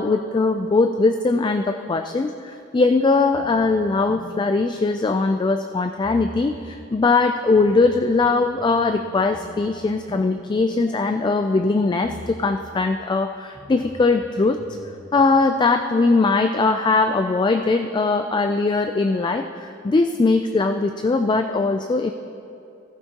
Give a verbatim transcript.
with uh, both wisdom and the cautions. Younger uh, love flourishes on the spontaneity, but older love uh, requires patience, communications, and a willingness to confront uh, difficult truths uh, that we might uh, have avoided uh, earlier in life. This makes love richer, but also